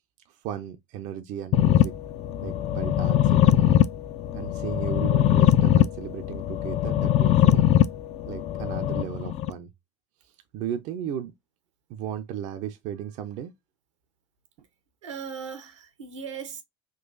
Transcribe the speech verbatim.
fun, energy, and music, like while dancing and all, and seeing everyone dressed up and celebrating together. That was uh, like another level of fun. Do you think you'd want a lavish wedding someday? Uh, yes,